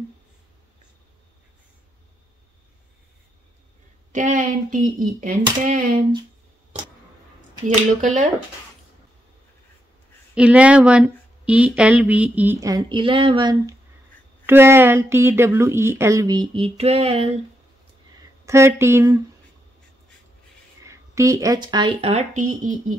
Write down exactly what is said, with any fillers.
ten, T E N, ten. Yellow color. eleven, E L V E N, eleven. twelve, T W E L V E, twelve. thirteen, T H I R T E E